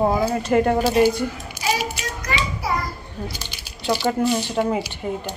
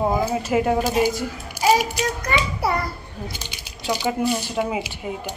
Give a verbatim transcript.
कौन मिठाईटा गोटे देछि चॉकलेट नुह सेटा मिठाईटा